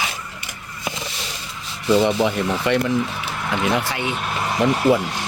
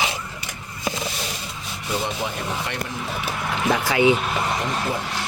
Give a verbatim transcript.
เพื่อว่าบ่เห็นมันไฟมันอันนี้นะไข่มันอ้วน